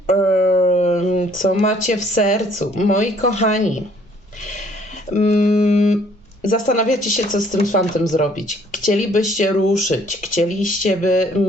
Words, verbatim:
co macie w sercu. Moi kochani, zastanawiacie się, co z tym fantem zrobić. Chcielibyście ruszyć, chcieliście by